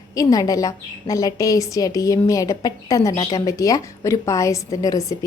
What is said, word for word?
ഇന്നുണ്ടല്ലോ നല്ല ടേസ്റ്റി ആയിട്ട് യമ്മി ആയിട്ട് പെട്ടെന്ന് ഉണ്ടാക്കാൻ പറ്റിയ ഒരു പായസത്തിൻ്റെ റെസിപ്പി